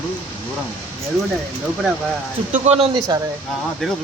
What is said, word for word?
చుట్టుకొని ఉంది సరే.